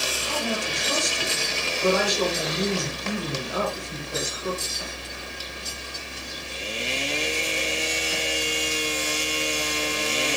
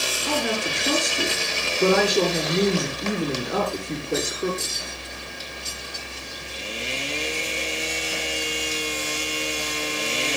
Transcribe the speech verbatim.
I'll have to trust you, but I shall have means of evening it up if you play crooks.